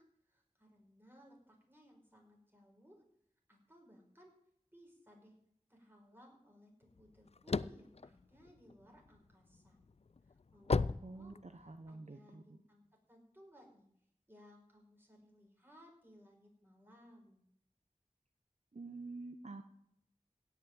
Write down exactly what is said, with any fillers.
karena letaknya yang sangat jauh atau bahkan bisa deh terhalang oleh debu-debu yang ada di luar angkasa. Oh, terhalang debu. Ada bintang tertentu nggak nih yang kamu sering lihat di langit malam? Hmm,